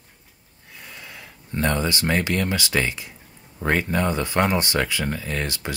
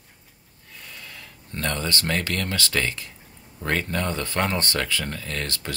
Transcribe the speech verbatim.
Now this may be a mistake. Right now the funnel section is positioned